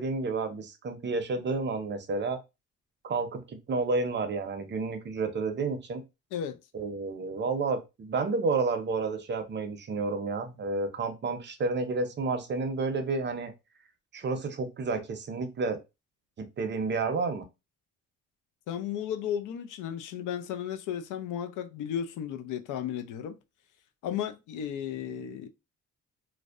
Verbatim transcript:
Dediğim gibi abi bir sıkıntı yaşadığın an mesela kalkıp gitme olayın var yani hani günlük ücret ödediğin için. Evet. Ee, valla ben de bu aralar bu arada şey yapmayı düşünüyorum ya. Ee, kamp mamp işlerine giresim var. Senin böyle bir hani şurası çok güzel kesinlikle git dediğin bir yer var mı? Sen Muğla'da olduğun için hani şimdi ben sana ne söylesem muhakkak biliyorsundur diye tahmin ediyorum. Ama eee,